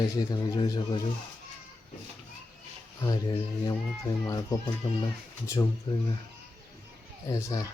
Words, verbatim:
છે તમે જોઈ શકો છો આ રહ્યા અહીંયા માર્કો પણ તમને ઝૂમ કરીને એસઆર